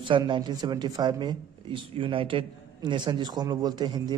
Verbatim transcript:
सन nineteen seventy five में United nation जिसको हम लोग बोलते हैं हिंदी